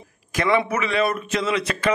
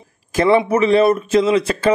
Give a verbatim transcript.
కిల్లంపూడి లేఅవుట్కు చెందిన చిక్కల